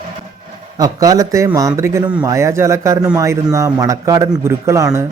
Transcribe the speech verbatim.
അക്കാലത്തെ മാന്ത്രികനും മായാജാലക്കാരനുമായിരുന്ന മണക്കാടൻ ഗുരുക്കളാണ്